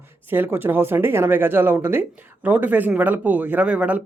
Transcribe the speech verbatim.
సేల్కి వచ్చిన హౌస్ అండి. ఎనభై గజాల్లో ఉంటుంది. రోడ్డు ఫేసింగ్ వెడల్పు ఇరవై వెడల్పు